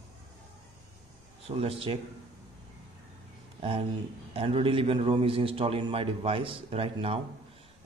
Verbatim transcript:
So let's check. And Android eleven ROM is installed in my device right now,